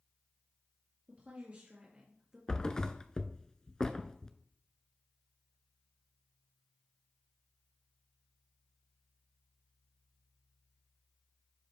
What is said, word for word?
The pleasure striving, the